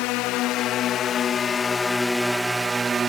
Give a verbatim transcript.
(no speech)